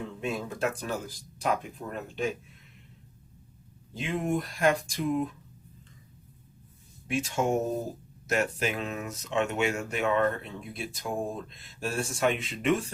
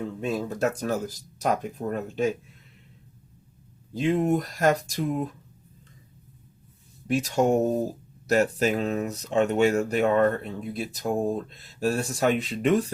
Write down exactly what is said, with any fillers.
human being, but that's another topic for another day. You have to be told that things are the way that they are, and you get told that this is how you should do things.